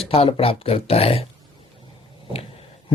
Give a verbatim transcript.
स्थान प्राप्त करता है।